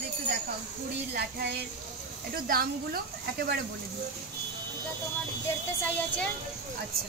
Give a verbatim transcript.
একটু দেখাও কুড়ির লাঠায়ের একটু দামগুলো একেবারে বলে দিও। এটা তোমার দেড়তে চাই আছে। আচ্ছা